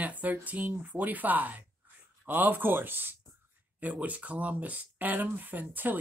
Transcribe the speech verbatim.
at thirteen forty-five. Of course, it was Columbus Adam Fantilli